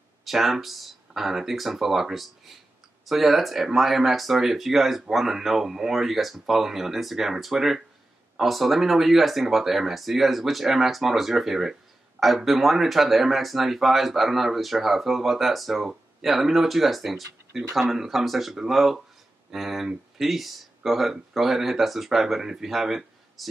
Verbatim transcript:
Champs, and I think some Foot Lockers. So yeah, that's my Air Max story. If you guys want to know more, you guys can follow me on Instagram or Twitter. Also, let me know what you guys think about the Air Max. So you guys, which Air Max model is your favorite? I've been wanting to try the Air Max ninety-fives, but I'm not really sure how I feel about that. So yeah, let me know what you guys think. Leave a comment in the comment section below. And peace. Go ahead, go ahead and hit that subscribe button if you haven't.